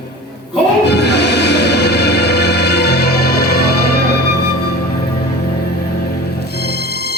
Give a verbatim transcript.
(no speech)